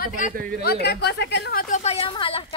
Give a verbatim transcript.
Otra, otra cosa que nosotros vayamos a las